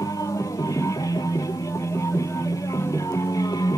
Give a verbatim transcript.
(no speech)